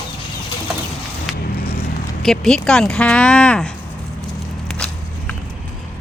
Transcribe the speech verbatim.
เก็บพริกก่อนค่ะ